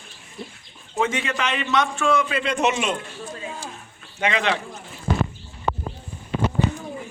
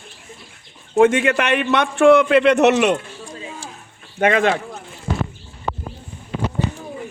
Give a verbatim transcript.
ওইদিকে তাই মাত্র পেঁপে ধরলো, দেখা যাক।